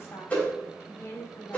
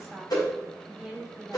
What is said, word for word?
sa, again,